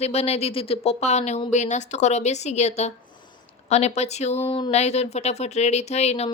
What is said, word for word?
બનાવી દીધી હતી. પપ્પા અને હું બે નાસ્તો કરવા બેસી ગયા હતા અને પછી હું નાહી ધોઈને ફટાફટ રેડી થઈને